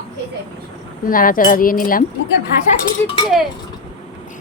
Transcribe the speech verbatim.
নাড়াচাড়া দিয়ে নিলাম। মুখে ভাষা কি দিচ্ছে?